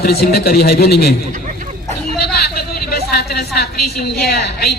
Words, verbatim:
Sindek dari Hai Bininge. Indaba ka duri be satra satri singya.